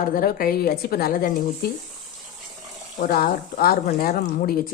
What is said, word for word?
ஆறு தடவை கழுவி வச்சு இப்போ நல்ல தண்ணி ஊற்றி ஒரு ஆறு ஆறு மணி நேரம் மூடி வச்சு